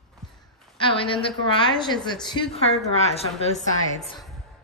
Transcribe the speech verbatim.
Oh, and then the garage is a two-car garage on both sides.